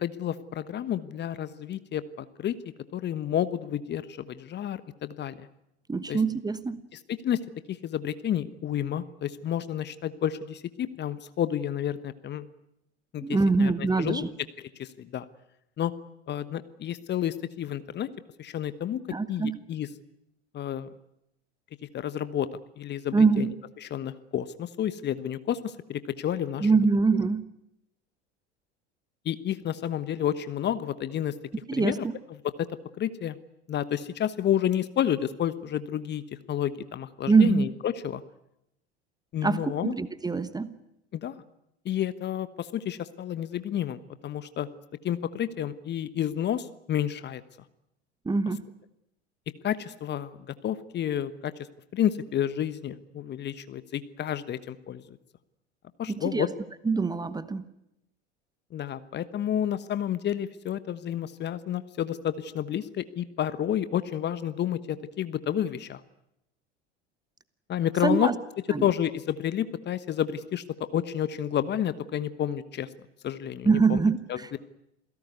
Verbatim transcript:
входила в программу для развития покрытий, которые могут выдерживать жар и так далее. То Очень есть интересно. в действительности таких изобретений уйма. То есть можно насчитать больше десяти. Прям сходу я, наверное, прям десять, Мгм. наверное, Надо тяжело же. будет перечислить, да. Но, э, на есть целые статьи в интернете, посвященные тому, Так какие так. из, э, каких-то разработок или изобретений, Мгм. посвященных космосу, исследованию космоса, перекочевали в нашу Мгм, бытовую жизнь. мгм. И их на самом деле очень много. Вот один из таких примеров- Интересно. это вот это покрытие. Да, то есть сейчас его уже не используют, используют уже другие технологии там охлаждения и Мгм. прочего. А в кухне Но пригодилось, да? Да, и это, по сути, щас стало незаменимым, потому что с таким покрытием и износ уменьшается, по Мгм. сути, и качество готовки, качество, в принципе, жизни увеличивается, и каждый этим пользуется. А пошло Интересно, вот. не думала об этом. Да, поэтому на самом деле всё это взаимосвязано, всё достаточно близко, и порой очень важно думать и о таких бытовых вещах. А микроволновку, Согласна с кстати, вами. тоже изобрели, пытаясь изобрести что-то очень-очень глобальное, тока я не помню, честно, к сожалению, не помню сейчас, где.